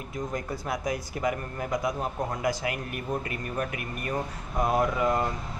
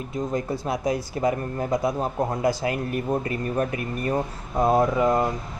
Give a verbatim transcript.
जो व्हीकल्स में आता है इसके बारे में मैं बता दूं आपको, Honda shine, लीवो, dream yoga, dream neo और